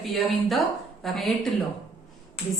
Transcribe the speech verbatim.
P M in the weight law. This